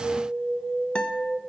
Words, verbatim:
(no speech)